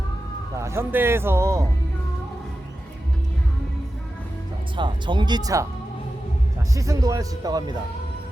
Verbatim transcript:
자, 현대에서 자, 차, 전기차 자, 시승도 할 수 있다고 합니다.